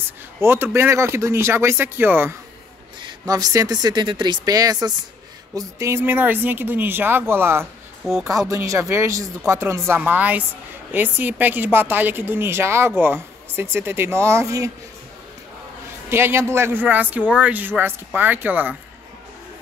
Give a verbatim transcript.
Outro bem legal aqui do Ninjago é esse aqui, ó. novecentas e setenta e três peças. Os itens menorzinhos aqui do Ninjago, ó lá. O carro do Ninja Verde, do quatro anos a mais. Esse pack de batalha aqui do Ninjago, ó. cento e setenta e nove. Tem a linha do Lego Jurassic World, Jurassic Park, ó lá.